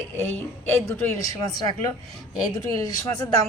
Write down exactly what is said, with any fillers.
এই এই দুটো ইলিশ মাছ রাখলো। এই দুটো ইলিশ মাছের দাম